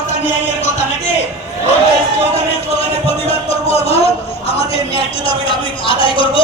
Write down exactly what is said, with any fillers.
কথা নাকি স্লোগানে স্লোগানে প্রতিবাদ করবো এবং আমাদের ন্যায্য দাবি আদায় করবো।